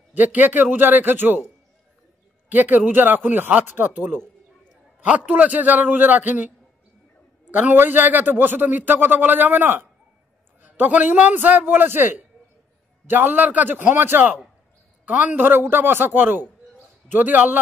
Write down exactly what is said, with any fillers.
যে কে কে রোজা রেখেছো, কে কে রোজা রাখুনি হাতটা তোলো। হাত তুলেছে যারা রোজা রাখেনি, কারণ ওই জায়গাতে বসে তো মিথ্যা কথা বলা যাবে না। তখন ইমাম সাহেব বলেছে যে আল্লাহর কাছে ক্ষমা চাও, কান ধরে উঠা বসা করো, যদি আল্লাহ